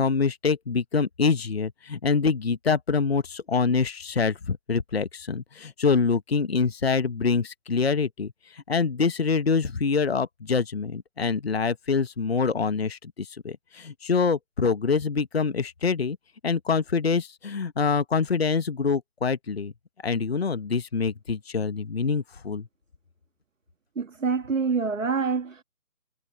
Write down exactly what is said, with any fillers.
mistake become easier, and the Gita promotes honest self reflection. So looking inside brings clarity, and this reduces fear of judgment, and life feels more honest this way. So progress become steady, and confidence uh, confidence grow quietly, and you know this make the journey meaningful. Exactly, you're right.